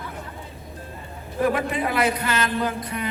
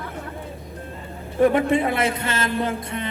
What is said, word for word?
เออมันเป็นอะไรคานเมืองคาน